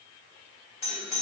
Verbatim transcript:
(no speech)